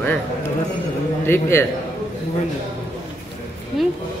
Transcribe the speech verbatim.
है ठीक है।